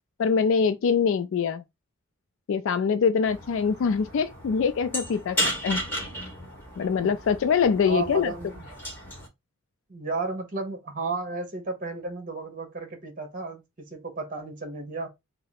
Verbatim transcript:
पर मैंने यकीन नहीं किया, ये सामने तो इतना अच्छा इंसान है, ये कैसा पीता खाता है। बट मतलब सच में लग गई है हाँ क्या लत तो? मतलब यार मतलब हाँ ऐसे ही था, पहले मैं दुबक दुबक करके पीता था, किसी को पता नहीं चलने दिया।